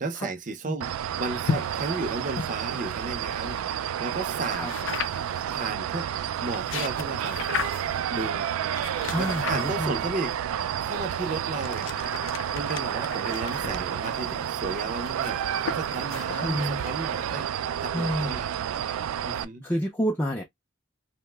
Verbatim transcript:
แล้วแครับสงสีส้มมันสทั้งอยู่ทั้งบนฟ้าอยู่ทั้งในน้ำแล้วก็สาคดรับผ่านพวกหมอกที่เราเข้ามาอัดดึงอแล้วก็ผ่านโลกฝนเข้ามาอีกเข้ามาที่รถเราเนี่ยมันเป็นแบบว่าเป็นลำแสงของพระอาทิตย์ที่สวยงามมากๆสะท้อนน้ำอืสะท้อนหมอกได้จากอืหมอกมเข้ามาอือฮึคือที่พูดมาเนี่ย